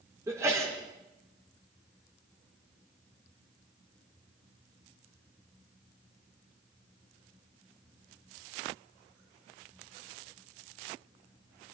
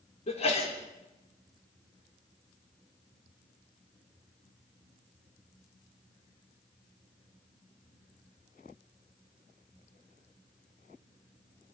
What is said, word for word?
(no speech)